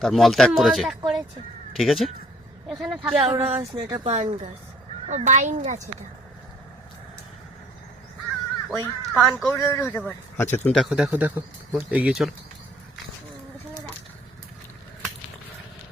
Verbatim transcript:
তার মল ত্যাগ করেছে ঠিক আছে এখানে কেওড়া গাছ না এটা পান গাছ ও বাইন গাছ এটা ওই পান কৌড়ি হতে পারে আচ্ছা তুমি দেখো দেখো দেখো এগিয়ে চলো